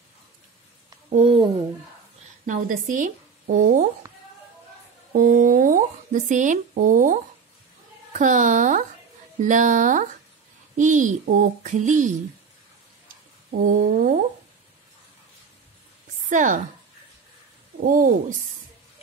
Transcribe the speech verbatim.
O. Now the same O, O, the same O, K, L, E, Oakley. O, S, Ose.